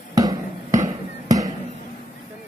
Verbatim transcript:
(no speech)